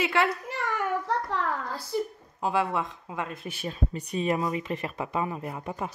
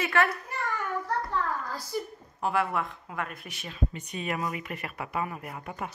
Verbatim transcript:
l'école? Non, papa. On va voir, on va réfléchir. Mais si Amaury préfère papa, on enverra papa.